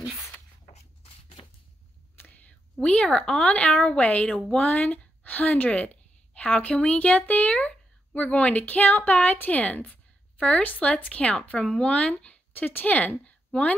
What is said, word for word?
We are on our way to one hundred. How can we get there? We're going to count by tens. First, let's count from one to ten. one